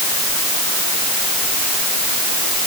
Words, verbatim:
(no speech)